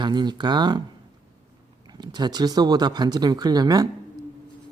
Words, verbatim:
아니니까 자 질소보다 반지름이 크려면